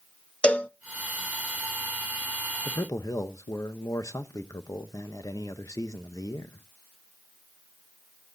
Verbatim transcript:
The purple hills were more softly purple than at any other season of the year.